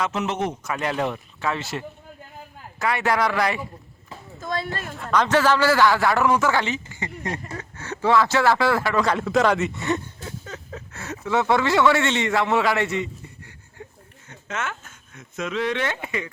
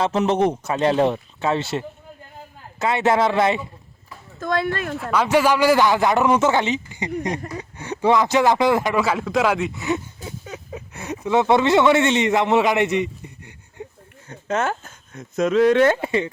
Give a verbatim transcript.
आपण बघू खाली आल्यावर काय विषय. काय देणार नाही आमच्या जांभळ्याच्या झाडावरून उतर खाली. तू आमच्या जांभळ्याच्या झाडावरून खाली उतर आधी. तुला परमिशन कोणी दिली जांभूळ काढायची? हा सर्वे रे